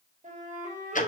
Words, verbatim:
(no speech)